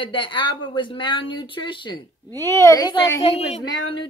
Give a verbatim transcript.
that Albert was malnutrition. Yeah, they, they said he, he was malnutrition.